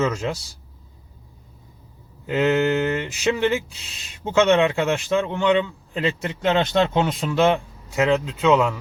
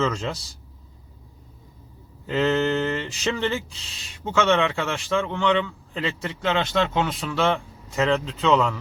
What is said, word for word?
göreceğiz. Ee, şimdilik bu kadar arkadaşlar. Umarım elektrikli araçlar konusunda tereddütü olan